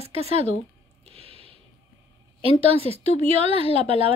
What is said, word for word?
casado, entonces tú violas la palabra